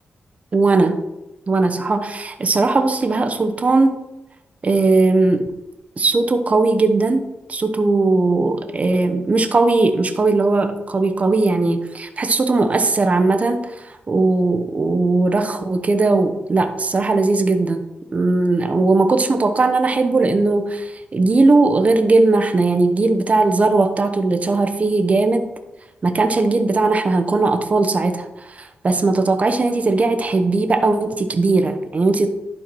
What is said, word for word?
وانا وانا صح. الصراحة بصي بهاء سلطان، آم، صوته قوي جدا. صوته آم، مش قوي مش قوي اللي هو قوي قوي يعني. بحس صوته مؤثر عامة، و- ورخ وكده و... لا الصراحة لذيذ جدا. مم، وما كنتش متوقعة ان انا احبه، لانه جيله غير جيلنا احنا. يعني الجيل بتاع الذروة بتاعته اللي اتشهر فيه جامد، ما كانش الجيل بتاعنا احنا، هنكون اطفال ساعتها. بس ما تتوقعيش ان انت ترجعي تحبيه بقى وانت كبيرة، يعني وانت